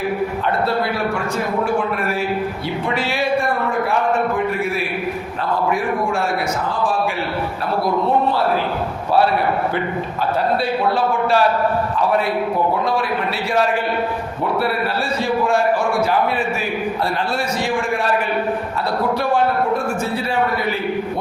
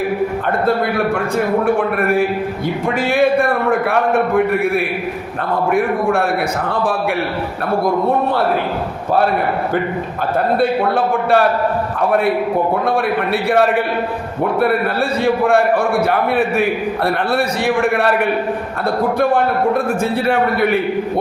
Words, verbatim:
அடுத்த வீட்டில் பிரச்சனை உண்டு பண்றது, இப்படியே தான் நம்மளுடைய காலங்கள் போயிட்டு இருக்குது. நம்ம அப்படி இருக்கக்கூடாதுங்க. சஹாபாக்கள் நமக்கு ஒரு முன்மாதிரி. பாருங்க, தந்தை கொல்லப்பட்டார், அவரை கொன்னவரை மன்னிக்கிறார்கள். ஒருத்தர் நல்லது செய்ய போறார், அவருக்கு ஜாமீன் எடுத்து அது நல்லதை செய்ய விடுகிறார்கள். அந்த குற்றவாளி குற்றத்தை செஞ்சிட்டேன் அப்படின்னு சொல்லி